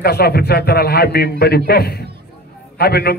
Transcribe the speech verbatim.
kaso Afrique Central hamin badi kof habe